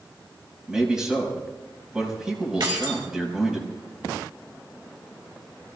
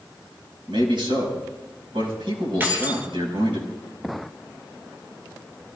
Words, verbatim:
Maybe so, but if people will shop, they're going to